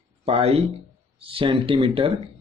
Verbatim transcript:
पाई centimetre